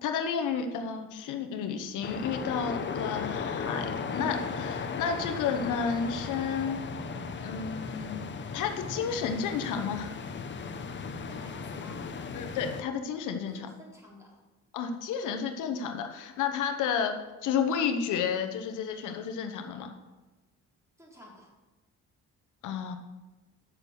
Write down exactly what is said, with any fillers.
他的恋人呃去旅行遇到了海难，那这个男生，嗯，他的精神正常吗？嗯，对，他的精神正常。正常的。哦，精神是正常的，那他的就是味觉，就是这些全都是正常的吗？正常的。啊，